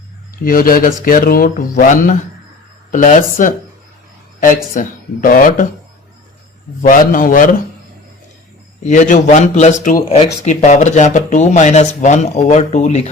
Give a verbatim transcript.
ये हो जाएगा square root one plus x dot one over, ये जो वन प्लस टू एक्स की पावर जहां पर to minus one over to लिखा